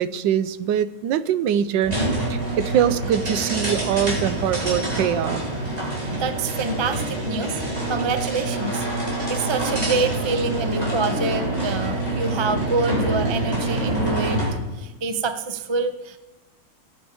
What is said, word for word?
glitches, but nothing major. It feels good to see all the hard work pay off. That's fantastic news. Congratulations. It's such a great feeling when your project uh, you have poured your energy into it is successful.